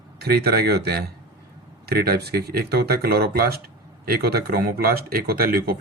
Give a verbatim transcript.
Three तरह के होते हैं, थ्री टाइप्स के। एक तो होता है क्लोरोप्लास्ट, एक होता है क्रोमोप्लास्ट, एक होता है ल्यूकोप्लास्ट।